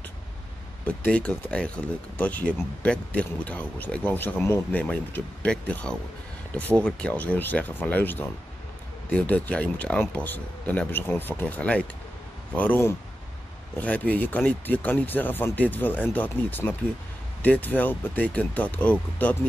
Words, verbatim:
betekent het eigenlijk dat je je bek dicht moet houden. Ik wou zeggen mond, nee, maar je moet je bek dicht houden. De volgende keer als hun zeggen van luister dan, dat, ja, je moet je aanpassen, dan hebben ze gewoon fucking gelijk. Waarom? Begrijp je? Je kan niet, je kan niet zeggen van dit wel en dat niet, snap je? Dit wel betekent dat ook, dat niet.